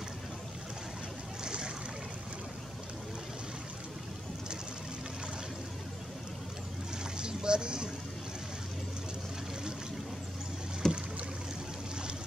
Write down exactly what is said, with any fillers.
Buddy.